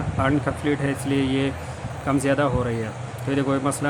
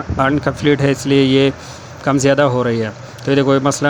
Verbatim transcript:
पानी का फ्लीट है, इसलिए ये कम ज़्यादा हो रही है। तो ये देखो ये मसला